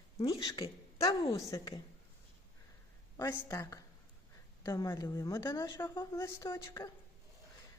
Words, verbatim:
ніжки та вусики. Ось так домалюємо до нашого листочка.